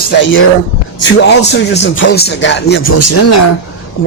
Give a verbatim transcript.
that year. To all soldiers of post that got you know, posted in there.